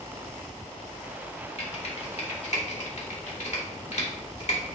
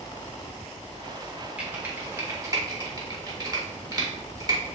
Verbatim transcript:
(no speech)